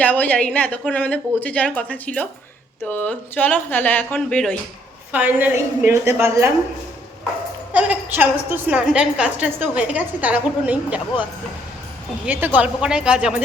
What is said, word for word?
যাবো জানি না, এতক্ষণ আমাদের পৌঁছে যাওয়ার কথা ছিল। তো চলো তাহলে এখন বেরোই। ফাইনালি বেরোতে পারলাম। তবে সমস্ত স্নান টান কাজ টাজ তো হয়ে গেছে, তাড়াহুড়ো নেই, যাবো আস্তে গিয়ে তো গল্প করাই কাজ আমাদের।